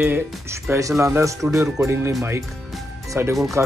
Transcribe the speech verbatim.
special आंदा studio recording ਲਈ mic ਸਾਡੇ ਕੋਲ